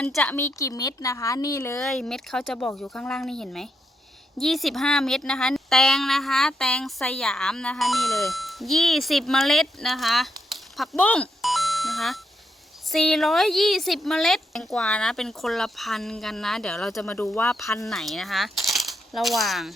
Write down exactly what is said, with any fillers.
มันจะมีกี่เม็ดนะคะนี่เลยเม็ดเขาจะบอกอยู่ข้างล่างนี่เห็นไหมยี่สิบห้าเม็ดนะคะแตงนะคะแตงสยามนะคะนี่เลยยี่สิบเมล็ดนะคะผักบุ้งนะคะสี่ร้อยยี่สิบเมล็ดแตงกวานะเป็นคนละพันกันนะเดี๋ยวเราจะมาดูว่าพันไหนนะคะระหว่าง